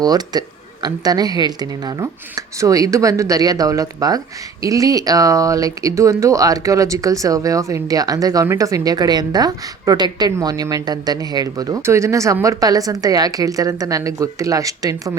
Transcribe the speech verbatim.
Worth ಅಂತಲೇ ಹೇಳ್ತೀನಿ ನಾನು. ಸೊ ಇದು ಬಂದು ದರಿಯಾ ದೌಲತ್ ಬಾಗ್. ಇಲ್ಲಿ ಲೈಕ್ ಇದು ಒಂದು ಆರ್ಕಿಯಾಲಜಿಕಲ್ ಸರ್ವೆ ಆಫ್ ಇಂಡಿಯಾ ಅಂದರೆ ಗೌರ್ಮೆಂಟ್ ಆಫ್ ಇಂಡಿಯಾ ಕಡೆಯಿಂದ ಪ್ರೊಟೆಕ್ಟೆಡ್ ಮಾನ್ಯುಮೆಂಟ್ ಅಂತಲೇ ಹೇಳ್ಬೋದು. ಸೊ ಇದನ್ನು ಸಮ್ಮರ್ ಪ್ಯಾಲೇಸ್ ಅಂತ ಯಾಕೆ ಹೇಳ್ತಾರೆ ಅಂತ ನನಗೆ ಗೊತ್ತಿಲ್ಲ, ಅಷ್ಟು ಇನ್ಫಾರ್ಮೇಷನ್